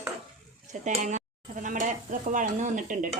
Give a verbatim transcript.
പക്ഷെ തേങ്ങ അപ്പോൾ നമ്മുടെ ഇതൊക്കെ വഴന്ന് വന്നിട്ടുണ്ട് കേട്ടോ.